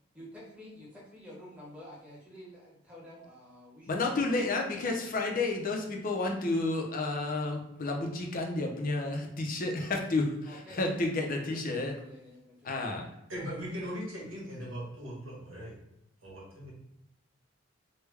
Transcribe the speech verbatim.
But not too late ah, because Friday those people want to uh, labucikan dia punya t-shirt, have to have to get the t-shirt. Ah. Eh, but we can only check in at about two o'clock, right? Or what time?